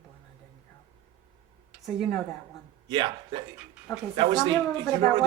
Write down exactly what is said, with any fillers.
one on Denny Cove. So you know that one. Yeah. That, okay, so that was tell the, me a little bit about what